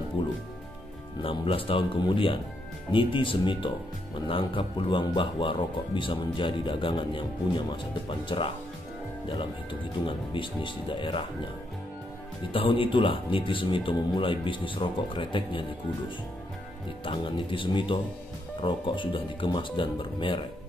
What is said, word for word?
puluh. enam belas tahun kemudian, Niti Semito menangkap peluang bahwa rokok bisa menjadi dagangan yang punya masa depan cerah dalam hitung-hitungan bisnis di daerahnya. Di tahun itulah Niti Semito memulai bisnis rokok kreteknya di Kudus. Di tangan Niti Semito, rokok sudah dikemas dan bermerek.